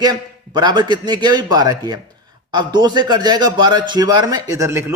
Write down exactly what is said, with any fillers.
के बराबर कितने की है भाई बारह की है। अब दो से कट जाएगा बारह छह बार में, इधर लिख लो